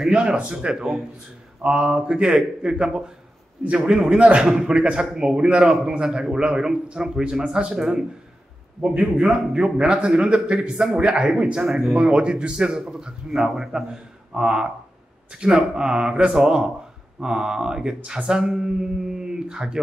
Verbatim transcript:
작년에 왔을 때도 네, 그렇죠. 아 그게 그러니까 뭐 이제 우리는 우리나라만 보니까 자꾸 뭐 우리나라만 부동산 가격이 올라가 이런 것처럼 보이지만 사실은 뭐 미국, 유럽, 뉴욕, 맨하탄 이런 데 되게 비싼 거 우리 알고 있잖아요. 네. 그거 어디 뉴스에서도 가끔 나오고 그러니까 네. 아 특히나 아 그래서 아 이게 자산 가격